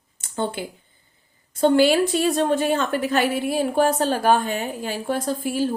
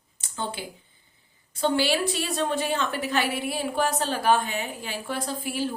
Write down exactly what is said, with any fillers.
okay, so main चीज जो मुझे यहाँ पे दिखाई दे रही है, इनको ऐसा लगा है या इनको ऐसा फील